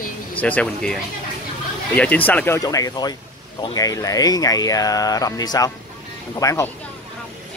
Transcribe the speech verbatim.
Xéo xéo bên kia. Bây giờ chính xác là cái ở chỗ này thôi. Còn ngày lễ, ngày uh, rằm thì sao? Mình có bán không?